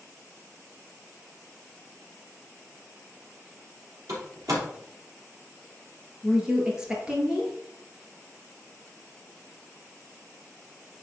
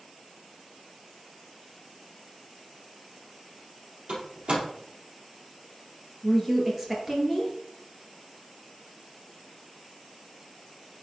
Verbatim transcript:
Were you expecting me?